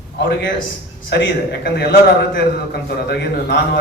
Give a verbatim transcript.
ಅವರಿಗೆ ಸರಿ ಇದೆ, ಯಾಕಂದ್ರೆ ಎಲ್ಲರೂ ಅರ್ಹತೆ ಇರತಕ್ಕಂಥವ್ರು, ಅದ್ರಾಗೇನು ನಾನು